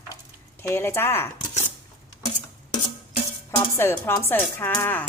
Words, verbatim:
เทเลยจ้าพร้อมเสิร์ฟพร้อมเสิร์ฟค่ะ